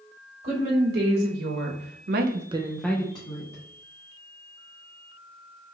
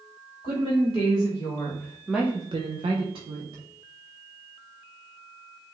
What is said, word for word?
Goodman days of yore might have been invited to it.